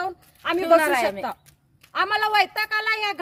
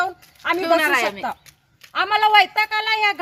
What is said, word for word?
आम्ही बसू शकतो. आम्हाला वैताग आला या